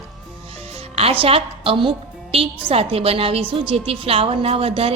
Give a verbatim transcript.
આ શાક અમુક ટીપ સાથે બનાવીશું જેથી ફ્લાવર ના વધારે